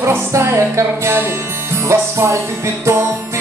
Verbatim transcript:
Простая корнями в асфальт и бетон.